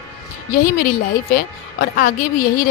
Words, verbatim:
यही मेरी लाइफ है और आगे भी यही